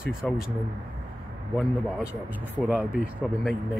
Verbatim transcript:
two thousand one, well, that was before that, would be probably ninety-nine.